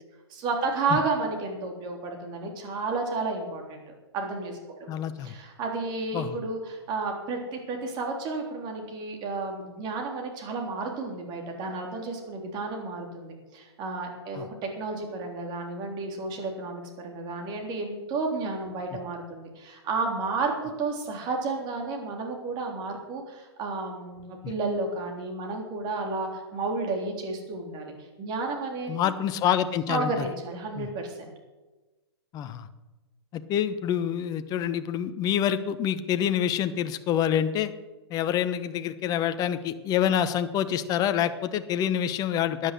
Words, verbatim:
స్వతహాగా మనకెంత ఉపయోగపడుతుందని చాలా చాలా ఇంపార్టెంట్ అర్థం జేసుకోవడం. చాలా చాలా. అది ఓహో! ఇప్పుడు ఆహ్, ప్రతి ప్రతి సంవత్సరం ఇప్పుడు మనకి ఆహ్, జ్ఞానం అనేది చాలా మారుతూ ఉంది బయట. దాన్ని అర్థం చేసుకునే విధానం మారుతుంది. ఆహ్, ఎ ఆ! ఒక టెక్నాలజీ పరంగా గానివ్వండి, సోషల్ ఎకనామిక్స్ పరంగా గానియండి, ఎంతో జ్ఞానం బయట హ్మ్. మారుతుంది. ఆ మార్పుతో సహజంగానే మనము కూడా ఆ మార్పు ఆహ్, హ్మ్, హ్మ్. పిల్లల్లో కానీ, మనం కూడా అలా మౌల్డ్ అయ్యి చేస్తూ ఉండాలి. జ్ఞానం అనేది మార్పుని స్వాగతించాలంటారు. స్వాగతించాలి హ్మ్. వంద శాతం. ఆహా! అయితే ఇప్పుడు చూడండి, ఇప్పుడు మీ వరకు మీకు తెలియని విషయం తెలుసుకోవాలి అంటే, ఎవరైనా దగ్గరికైనా వెళ్ళటానికి ఏమైనా సంకోచిస్తారా? లేకపోతే తెలియని విషయం వాళ్ళు పె